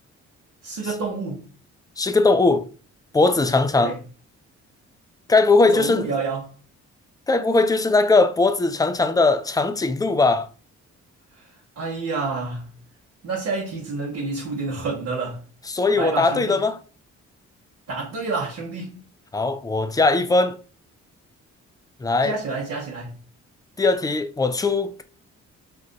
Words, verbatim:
是个动物。是个动物，脖子长长。该不会就是该不会就是那个脖子长长的长颈鹿吧？哎呀，那下一题只能给你出点狠的了。所以我答对了吗？答对了，兄弟。好，我加一分。来，加起来，加起来。第二题我出